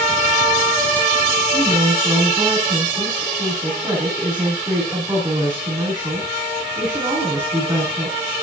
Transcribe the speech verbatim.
From broadcasting, being pathetic isn't great a bubble as commercial. We should all of us be bankrupts.